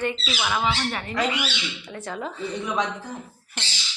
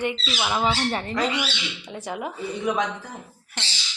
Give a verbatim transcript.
দেখতে বানাবো এখন জানি না, তাহলে চলো এগুলো বাদ দিতে হয়। হ্যাঁ